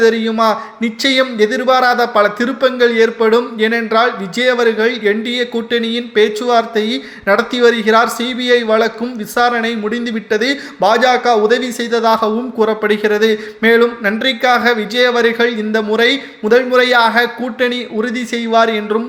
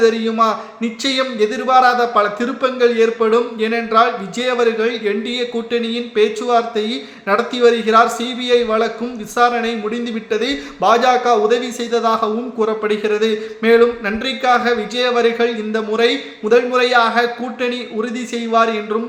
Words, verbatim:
தெரியுமா? நிச்சயம் எதிர்பாராத பல திருப்பங்கள் ஏற்படும். ஏனென்றால் விஜய் அவர்கள் என்டிஏ கூட்டணியின் பேச்சுவார்த்தை நடத்தி வருகிறார். சிபிஐ வழக்கும் விசாரணை முடிந்துவிட்டது. பாஜக உதவி செய்ததாகவும் கூறப்படுகிறது. மேலும் நன்றிக்காக விஜய் அவர்கள் இந்த முறை முதல் முறையாக கூட்டணி உறுதி செய்வார் என்றும்